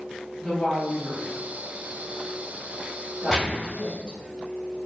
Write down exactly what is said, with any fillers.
the why we were here. That's it.